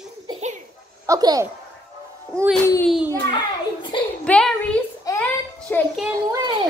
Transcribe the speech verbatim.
Okay. We berries and chicken wings.